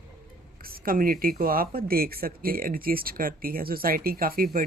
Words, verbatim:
Community को आप देख सकते एग्जिस्ट करती है। सोसाइटी काफ़ी बड़ी